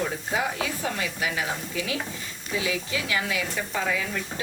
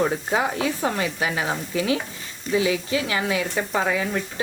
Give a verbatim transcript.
കൊടുക്കുക. ഈ സമയത്ത് തന്നെ നമുക്കിനി ഇതിലേക്ക് ഞാൻ നേരത്തെ പറയാൻ വിട്ട